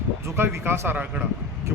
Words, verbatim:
जो काही विकास आराखडा